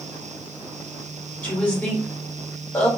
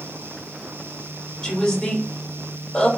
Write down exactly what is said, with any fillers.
She was the